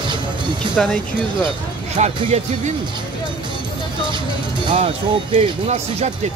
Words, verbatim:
İki tane iki yüz var. Şarkı getirdin mi? Ha, soğuk değil. Buna sıcak getir.